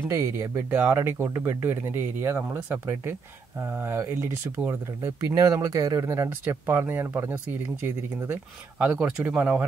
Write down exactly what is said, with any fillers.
ബെഡിൻ്റെ area bed ആറടി cot bed വരുന്നതിൻ്റെ area നമ്മൾ separate L E D strip കൊടുത്തിട്ടുണ്ട്. പിന്നെ നമ്മൾ കയറി വരുന്ന രണ്ട് സ്റ്റെപ്പാണെന്ന് ഞാൻ പറഞ്ഞു സീലിംഗ് ചെയ്തിരിക്കുന്നത്. അത് കുറച്ചുകൂടി മനോഹരം